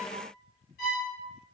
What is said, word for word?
(no speech)